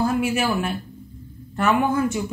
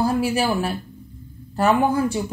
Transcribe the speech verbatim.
మోహన్ మీదే ఉన్నాయి. రామ్మోహన్ చూపు